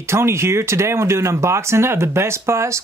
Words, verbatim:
Tony here. Today I'm going to do an unboxing of the Best Buy